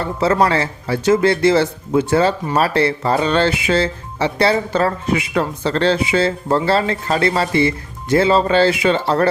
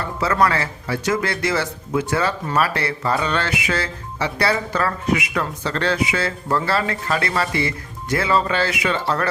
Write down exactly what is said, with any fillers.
પ્રમાણે હજુ બે દિવસ ગુજરાત માટે ભારે રહેશે। અત્યારે ત્રણ સિસ્ટમ સક્રિય છે। બંગાળની ખાડીમાંથી જે લો પ્રેશર આગળ